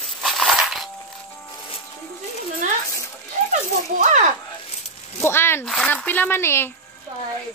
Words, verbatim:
Kuan, kanang pila man eh.